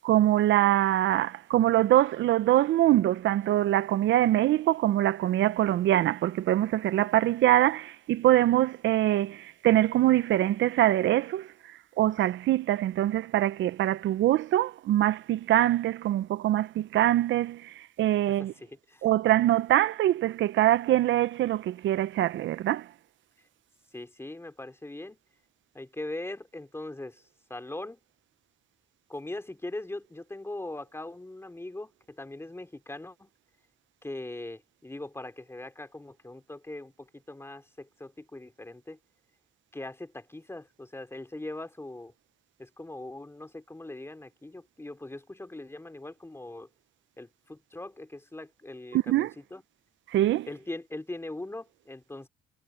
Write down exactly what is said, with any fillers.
como la como los dos los dos mundos, tanto la comida de México como la comida colombiana, porque podemos hacer la parrillada y podemos eh, tener como diferentes aderezos o salsitas, entonces para que para tu gusto, más picantes, como un poco más picantes, eh, Sí. otras no tanto, y pues que cada quien le eche lo que quiera echarle, ¿verdad? Sí, sí, me parece bien. Hay que ver, entonces, salón, comida, si quieres, yo, yo tengo acá un amigo que también es mexicano, que, y digo, para que se vea acá como que un toque un poquito más exótico y diferente, que hace taquizas, o sea, él se lleva su, es como un, no sé cómo le digan aquí, yo, yo pues yo escucho que les llaman igual como el food truck, que es la, el Ujú. camioncito, ¿Sí? él tiene, él tiene uno, entonces